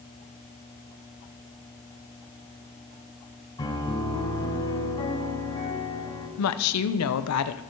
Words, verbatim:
Much you know about it.